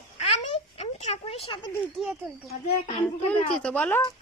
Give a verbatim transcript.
আমি আমি ঠাকুরের সাথে ভিডিও তুলবো। তুলছি তো, বলো।